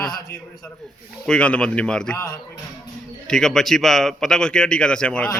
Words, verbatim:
ਹਾਂ ਜੀ ਕੋਈ ਸਾਰਾ ਕੋਈ ਗੰਦ ਬੰਦ ਨਹੀਂ ਮਾਰਦੀ। ਹਾਂ ਹਾਂ ਕੋਈ ਗੰਦ। ਠੀਕ ਆ ਬੱਚੀ ਪਤਾ ਕੁਛ ਕਿਹੜਾ ਟੀਕਾ ਦੱਸਿਆ ਮਾਲਕ?